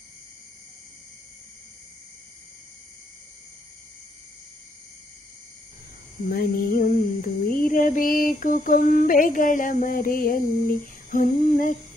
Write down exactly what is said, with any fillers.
ಮನೆಯೊಂದು ಇರಬೇಕು ಕೊಂಬೆಗಳ ಮರೆಯಲ್ಲಿ, ಹೊನ್ನಕ್ಕೆ